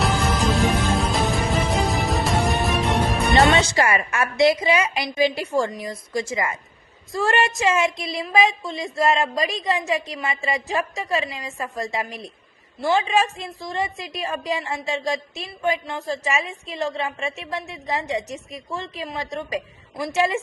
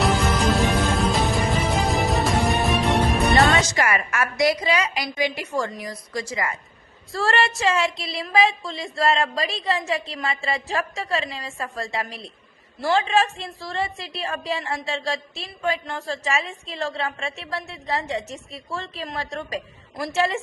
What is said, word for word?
नमस्कार, आप देख रहे हैं N twenty four news Gujarat. सूरत शहर की लिंबायत पुलिस द्वारा बड़ी गांजा की मात्रा जब्त करने में सफलता मिली। No drugs in Surat city अभियान अंतर्गत तीन पॉइंट नौ सौ चालीस किलोग्राम प्रतिबंधित गांजा, जिसकी कुल कीमत रूपए उनचालीस